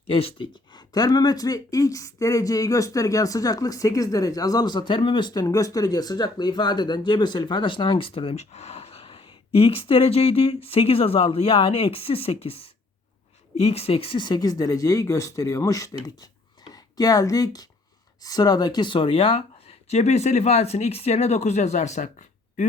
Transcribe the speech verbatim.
Geçtik. Termometre X dereceyi gösterirken sıcaklık sekiz derece azalırsa termometrenin göstereceği sıcaklığı ifade eden cebirsel ifade aşağıdan hangisidir demiş. X dereceydi. sekiz azaldı. Yani eksi sekiz. X eksi sekiz dereceyi gösteriyormuş dedik. Geldik sıradaki soruya. Cebirsel ifadesini x yerine dokuz yazarsak